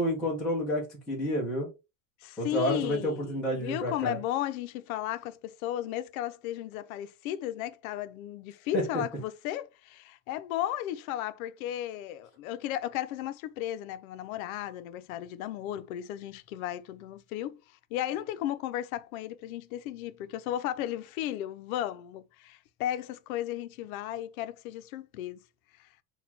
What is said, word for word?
encontrou o lugar que tu queria, viu? Outra hora tu vai ter a Sim, oportunidade de vir viu pra como é cá. bom a gente falar com as pessoas, mesmo que elas estejam desaparecidas, né, que estava difícil falar com você, é bom a gente falar, porque eu queria, eu quero fazer uma surpresa, né, para meu namorado, aniversário de namoro, por isso a gente que vai tudo no frio. E aí não tem como eu conversar com ele pra gente decidir, porque eu só vou falar pra ele, filho, vamos, pega essas coisas e a gente vai, e quero que seja surpresa.